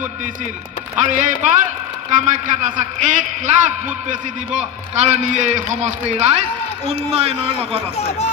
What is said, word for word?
Vote দিছিল আৰু এইবাৰ কামাখ্যাত আছাক এক লাখ ভোট বেছি দিব কাৰণ এই সমষ্টিৰ ৰাইজ উন্নয়নৰ লগত আছে।